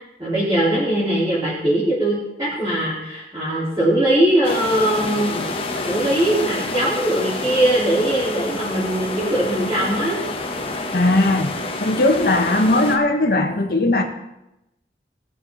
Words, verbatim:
Và bây giờ nói nghe này, giờ bà chỉ cho tôi cách mà à, xử lý uh, xử lý hạt giống rồi kia để để mà mình chuẩn bị mình trồng á. À, hôm trước là mới nói đến cái đoạn tôi chỉ bà